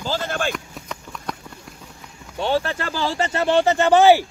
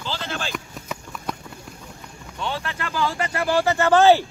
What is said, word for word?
बहुत अच्छा भाई, बहुत अच्छा बहुत अच्छा बहुत अच्छा भाई।